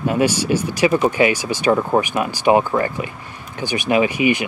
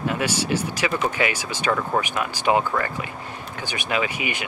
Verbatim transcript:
Now this is the typical case of a starter course not installed correctly, because there's no adhesion